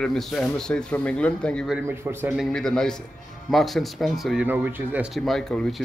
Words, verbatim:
Mister Ahmed Said from England, thank you very much for sending me the nice Marks and Spencer, you know, which is S T Michael, which is